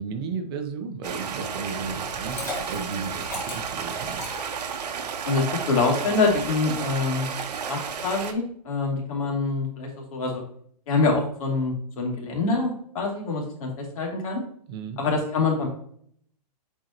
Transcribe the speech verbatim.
Mini-Version, weiß nicht, was da Also, es gibt so Lautsprecher, die sind, ähm, flach quasi. Ähm, die kann man vielleicht auch so also, die haben ja oft so 'n so 'n Geländer quasi, wo man sich dran festhalten kann. Mhm. Aber das kann man beim